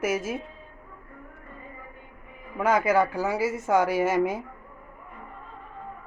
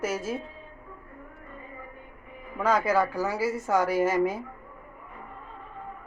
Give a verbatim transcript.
ਤੇ ਜੀ ਬਣਾ ਕੇ ਰੱਖ ਲਾਂਗੇ ਜੀ ਸਾਰੇ ਐਵੇਂ।